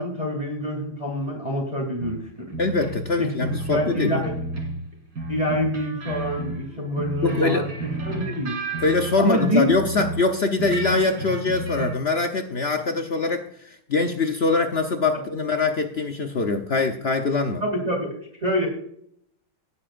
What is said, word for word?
Tabii benim gözüm tamamen amatör bir görüştür. Elbette, tabii ki. Yani biz sohbet ediyoruz. İlahi bilgisi olan, işte bu bölümde... Yok, öyle, öyle sormadım zaten. Yoksa, yoksa gider ilahiyatçı hocaya sorardım. Merak etme. Ya, arkadaş olarak, genç birisi olarak nasıl baktığını merak ettiğim için soruyorum. Kay, kaygılanma. Tabii tabii. Şöyle,